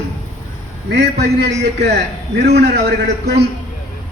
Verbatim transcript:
மே பதினேழு இயக்க நிறுவனர் அவர்களுக்கும்